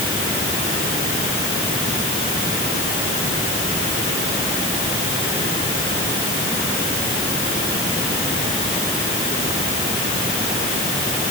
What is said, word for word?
(no speech)